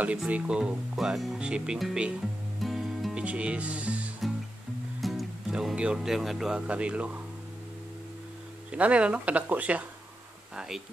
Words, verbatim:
libre ko kuan shipping fee, which is sa akong gi-order nga duha ka relo. Sinani na no, kadako siya. Ah, eight